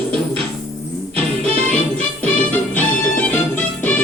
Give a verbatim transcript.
(no speech)